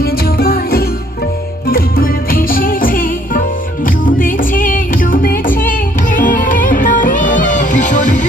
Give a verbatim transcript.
ডুবেছে ডুবেছে